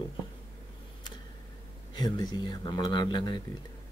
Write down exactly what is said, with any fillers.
എന്ത് ചെയ്യാം, നമ്മുടെ നാട്ടിൽ അങ്ങനെ ഇല്ല.